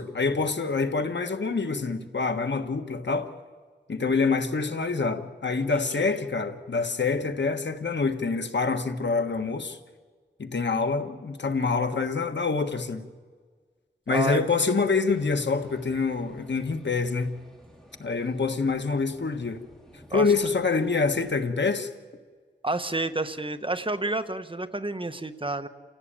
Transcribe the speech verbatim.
Aí eu posso, aí pode mais algum amigo, assim, tipo, ah, vai uma dupla e tal. Então ele é mais personalizado. Aí das sete, cara, das sete até as sete da noite tem. Eles param assim pro horário do almoço e tem aula, sabe, uma aula atrás da, da outra, assim. Mas aí eu Ah, posso ir uma vez no dia só, porque eu tenho, eu tenho Gympass, né? Aí eu não posso ir mais uma vez por dia. Falando acho nisso, a que sua academia aceita Gympass? aceita, aceita. Acho que é obrigatório toda academia aceitar, né?